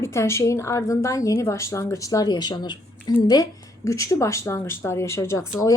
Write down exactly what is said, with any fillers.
biten şeyin ardından yeni başlangıçlar yaşanır ve güçlü başlangıçlar yaşayacaksın. O